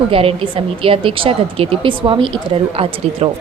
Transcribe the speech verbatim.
Guarantee ಸಮಿತಿಯ ಅಧ್ಯಕ್ಷ ಗದ್ದಿಗೆ ತಿಪ್ಪೇಸ್ವಾಮಿ ಇತರರು ಹಾಜರಿದ್ದರು.